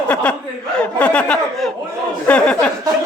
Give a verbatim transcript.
가운데니까?